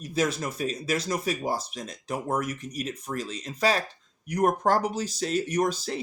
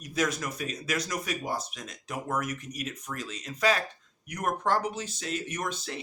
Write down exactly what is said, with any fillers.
there's no fig, there's no fig wasps in it. Don't worry, you can eat it freely. In fact, you are probably safe. You are safe